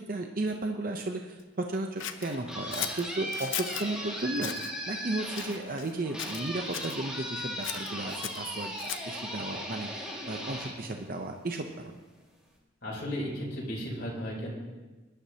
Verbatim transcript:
এটা এই ব্যাপারগুলো আসলে সচরাচর কেন হয়? আসলে তো অসচ্ছলতার জন্য? নাকি হচ্ছে যে আ এই যে নিরাপত্তাজনিত যেসব ব্যাপারগুলো আছে পাসওয়ার্ড বেশি দেওয়া মানে আ কনসেপ্ট হিসাবে দেওয়া এসব কারণ? আসলে এই ক্ষেত্রে বেশিরভাগ হয় কেন?